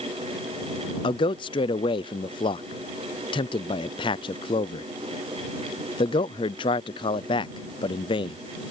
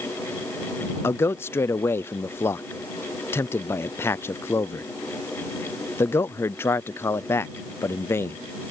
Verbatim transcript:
A goat strayed away from the flock, tempted by a patch of clover. The goatherd tried to call it back, but in vain.